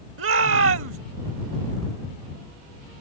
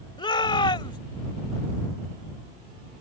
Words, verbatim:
(no speech)